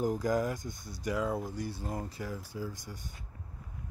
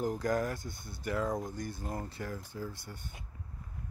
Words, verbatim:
Hello guys, this is Daryl with Lee's Lawn Care Services.